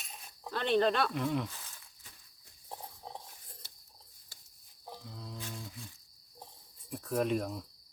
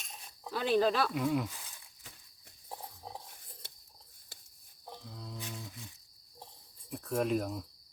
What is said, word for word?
อันนี้เลยเนาะอืมอืมเครือเหลือง